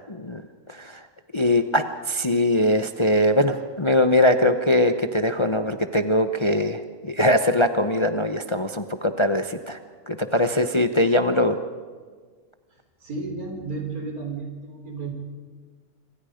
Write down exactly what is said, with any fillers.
Y, ay, sí, este, bueno, amigo, mira, creo que, que te dejo, ¿no? Porque tengo que ir a hacer la comida, ¿no? Y estamos un poco tardecita. ¿Qué te parece si te llamo luego? Sí, bien, de hecho yo también tengo que